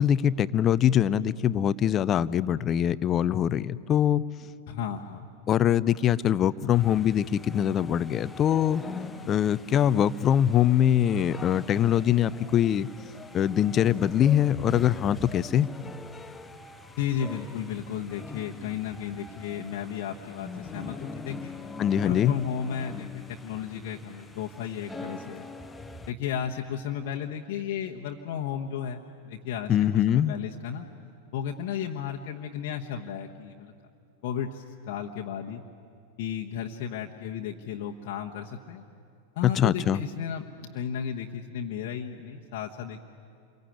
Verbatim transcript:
देखिए टेक्नोलॉजी जो है ना देखिए बहुत ही ज़्यादा आगे बढ़ रही है, इवॉल्व हो रही है। तो हाँ। और देखिए आजकल वर्क फ्रॉम होम भी देखिए कितना ज़्यादा बढ़ गया है। तो अ, क्या वर्क फ्रॉम होम में अ, टेक्नोलॉजी ने आपकी कोई अ, दिनचर्या बदली है? और अगर हाँ, तो कैसे? जी, जी, बिल्कुल, बिल्कुल। देखिए, कहीं न कहीं देखिए मैं भी आपकी बात से सहमत हूँ। देखिए, हाँ जी, हाँ वर्क जी। फ्रॉम होम है, देखिए टेक्नोलॉजी का एक हमें तोहफ़ा ही है एक तरह से। देखिए, आज से कुछ समय पहले देखिए ये वर्क फ्रॉम होम जो है, देखिए आज से हुँ, कुछ समय हुँ। पहले इसका ना वो कहते हैं ना ये मार्केट में एक नया शब्द आया कि मतलब क कोविड साल के बाद ही कि घर से बैठ के भी देखिए लोग काम कर सकते हैं। हाँ, अच्छा, तो अच्छा। देखिए इसने ना कहीं न कहीं देखिए इसने मेरा ही नहीं साथ-साथ देखिए